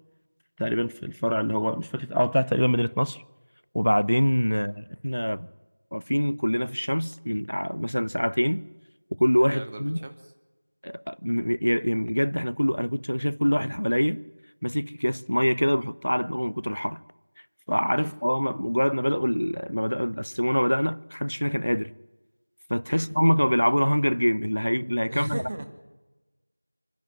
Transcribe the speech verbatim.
تقريبا في الفرع اللي هو مش فاكر، اه بتاع تقريبا مدينة نصر. وبعدين آه، احنا واقفين كلنا في الشمس من ع- مثلا ساعتين، وكل واحد جالك ضربة فينا شمس؟ م- ي- بجد احنا كله، انا كنت شايف كل واحد حواليا ماسك اكياس ميه كده وبيحطها على دماغه من كتر الحر. فعارف امم اه م- مجرد ما بداوا ال- ما بداوا يقسمونا وبدانا، محدش فينا كان قادر. فتحس ان امم هم كانوا بيلعبونا هانجر جيم، اللي هي اللي هيكمل.